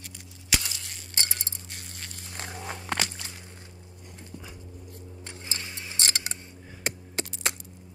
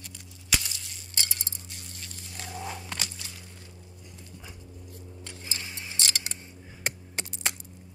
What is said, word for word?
(no speech)